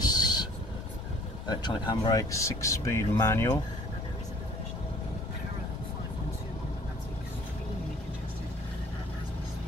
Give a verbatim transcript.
Electronic handbrake, six-speed manual.